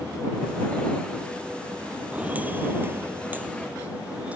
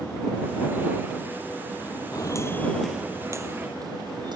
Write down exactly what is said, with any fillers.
(no speech)